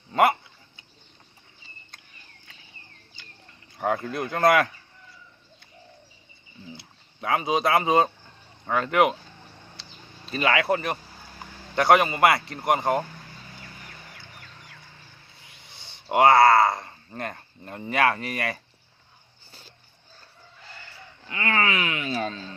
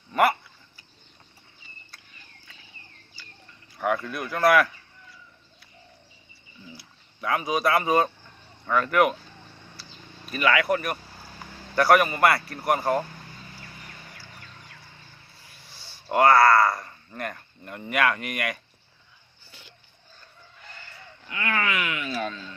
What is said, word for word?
เนาะหาขึ้นเร็วจังหน่อยตามตัวตามตัวหาขึ้นเร็วกินหลายคนอยู่แต่เขายังบ่มากินก่อนเขาว้าเนี่ยเนื้อย่างนี่ไงอืม